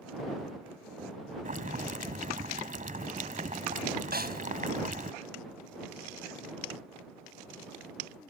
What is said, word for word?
(no speech)